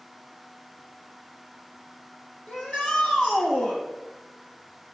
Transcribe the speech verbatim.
No!